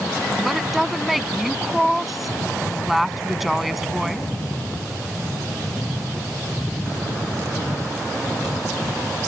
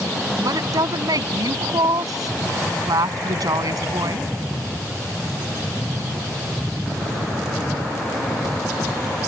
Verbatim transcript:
But it doesn't make you cross, laughed the jolliest boy.